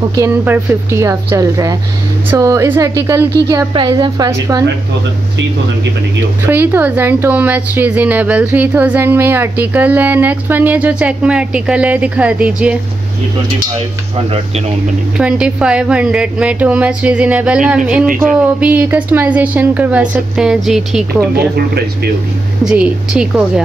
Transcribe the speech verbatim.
Cocaine पर fifty of चल रहा है। सो so, इस आर्टिकल की क्या प्राइस है? फर्स्ट वन थ्री थाउजेंड की बनेगी। Three thousand too much reasonable, three thousand में आर्टिकल है। नेक्स्ट वन ये जो चेक में आर्टिकल है दिखा दीजिए। ये ट्वेंटी फाइव हंड्रेड के राउंड बनेगी। ट्वेंटी फाइव हंड्रेड में टू मच रीजनेबल। हम इनको भी कस्टमाइजेशन करवा सकते हैं जी। ठीक हो गया, फुल प्राइस पे होगी जी। ठीक हो गया।